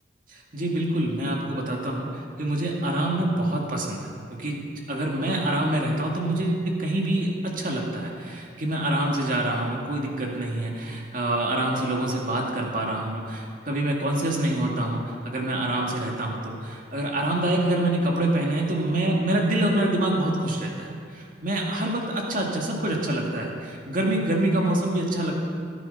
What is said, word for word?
जी, बिल्कुल, मैं आपको बताता हूँ कि मुझे आराम ना बहुत पसंद है, क्योंकि अगर मैं आराम में रहता हूँ, तो मुझे कहीं भी अच्छा लगता है कि मैं आराम से जा रहा हूँ, कोई दिक्कत नहीं है। अ, आराम से लोगों से बात कर पा रहा हूँ, कभी मैं कॉन्शियस नहीं होता हूँ, अगर मैं आराम से रहता हूँ तो। अगर आरामदायक अगर मैंने कपड़े पहने हैं, तो मैं मेरा दिल और मेरा दिमाग बहुत खुश रहता है। मैं हर वक़्त अच्छा-अच्छा सब कुछ अच्छा लगता है। गर्मी गर्मी का मौसम भी अच्छा लगता